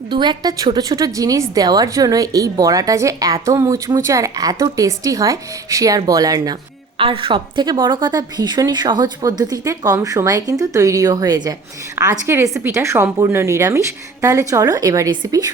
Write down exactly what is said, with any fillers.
দু একটা ছোট ছোট জিনিস দেওয়ার জন্য এই বড়াটা যে এত মুচমুচে আর এত টেস্টি হয় সে আর বলার না। আর সব থেকে বড় কথা ভীষণই সহজ পদ্ধতিতে কম সময়ে কিন্তু তৈরিও হয়ে যায়। আজকে রেসিপিটা সম্পূর্ণ নিরামিষ, তাহলে চলো এবার রেসিপি